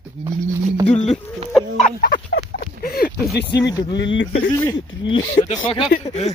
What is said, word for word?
Dulu. Das ist Simi dulu. Das ist Simi.